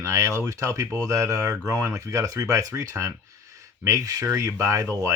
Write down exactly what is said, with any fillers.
And I always tell people that are growing, like if you got a three by three tent, make sure you buy the light.